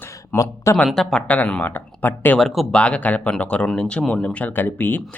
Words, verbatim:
మొత్తం అంతా పట్టాలన్నమాట. పట్టే వరకు బాగా కలపండి. ఒక రెండు నుంచి మూడు నిమిషాలు కలిపి